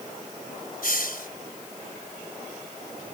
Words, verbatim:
(no speech)